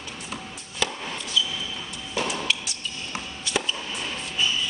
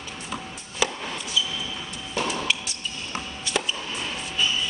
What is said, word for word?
(no speech)